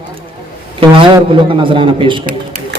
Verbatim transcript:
किंवा आयावर लोकांना नजराना पेश करें।